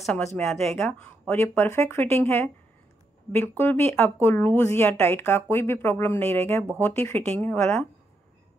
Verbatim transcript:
समझ में आ जाएगा। और ये परफेक्ट फिटिंग है, बिल्कुल भी आपको लूज़ या टाइट का कोई भी प्रॉब्लम नहीं रहेगा, बहुत ही फिटिंग वाला